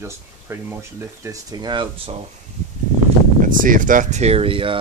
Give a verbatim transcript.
Just pretty much lift this thing out. So let's see if that theory uh